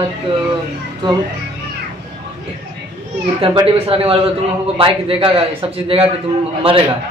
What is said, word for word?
तो हम कंफर्टेबल सराहने वाले हो, तुम हमको बाइक देगा, सब चीज़ देगा कि तुम मरेगा।